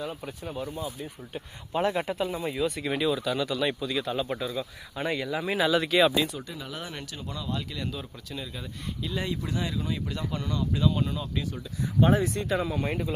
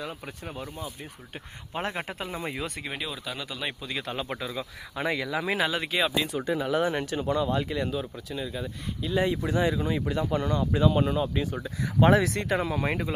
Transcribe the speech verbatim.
அதெல்லாம் பிரச்சனை வருமா அப்படின்னு சொல்லிட்டு பல கட்டத்தில் நம்ம யோசிக்க வேண்டிய ஒரு தருணத்தில் தான் இப்போதைக்கு தள்ளப்பட்டிருக்கோம். ஆனால் எல்லாமே நல்லதுக்கே அப்படின்னு சொல்லிட்டு நல்லதாக நினச்சின்னு போனால் வாழ்க்கையில் எந்த ஒரு பிரச்சனையும் இருக்காது. இல்லை இப்படி தான் இருக்கணும், இப்படி தான் பண்ணணும், அப்படி தான் பண்ணணும் அப்படின்னு சொல்லிட்டு பல விஷயத்தை நம்ம மைண்டுக்குள்ளே